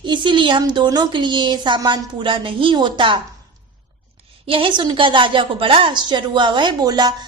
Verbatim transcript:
इसीलिए हम दोनों के लिए ये सामान पूरा नहीं होता। यह सुनकर राजा को बड़ा आश्चर्य हुआ। वह बोला,